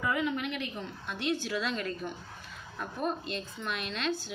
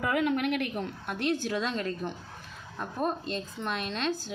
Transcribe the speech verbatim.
போட்டாலும் நமக்கு என்ன கிடைக்கும்? அதே ஜீரோ தான் கிடைக்கும். அப்போது எக்ஸ் மைனஸ்